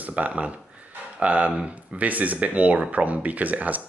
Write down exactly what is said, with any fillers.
the Batman. Um, this is a bit more of a problem because it has